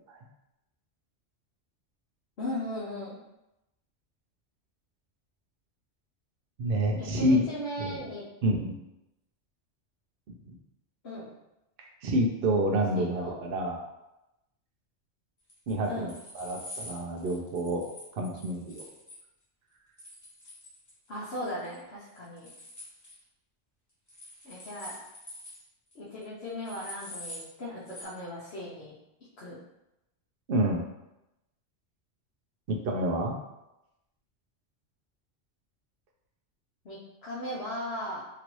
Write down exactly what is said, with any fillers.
うんうんうん。いちにちめに、うん。うん、シートランになるシート。から、にはくうん。みっかあったら両方楽しめるよ。あ、そうだね。確かに。え、じゃあ、いちにちめはランドに行って、ふつかめはシーに行く。うん。みっかめはみっかめは、